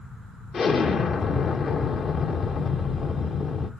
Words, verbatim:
(no speech)